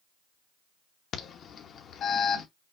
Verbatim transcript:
(no speech)